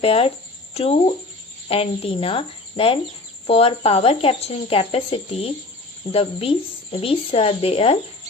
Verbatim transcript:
paired two antenna. Then for power capturing capacity, the we, we saw there